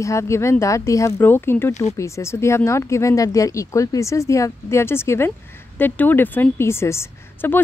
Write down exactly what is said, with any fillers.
they have given that they have broke into two pieces. So they have not given that they are equal pieces. They have they have just given the two different pieces. Suppose